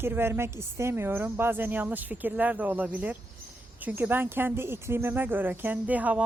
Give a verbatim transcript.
fikir vermek istemiyorum. Bazen yanlış fikirler de olabilir. Çünkü ben kendi iklimime göre, kendi havama